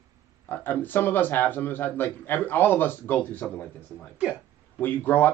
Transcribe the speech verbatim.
I, I mean, some of us have. Some of us have. Like every, all of us go through something like this in life. Yeah. When you grow up.